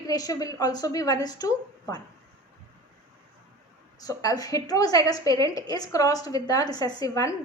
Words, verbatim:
ratio will also be one is to one. So, a heterozygous parent is crossed with the recessive one,